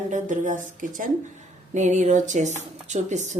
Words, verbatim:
And దుర్గాస్ kitchen నేను ఈరోజు చేసి చూపిస్తున్నాను.